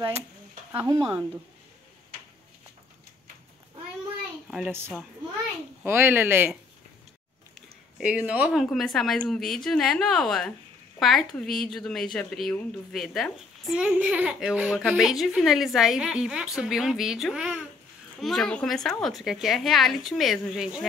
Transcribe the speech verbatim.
Vai arrumando. Oi, mãe. Olha só. Mãe. Oi, Lelê. Eu e o Noah vamos começar mais um vídeo, né, Noah? Quarto vídeo do mês de abril do Veda. Eu acabei de finalizar e, e subir um vídeo. E já vou começar outro, que aqui é reality mesmo, gente.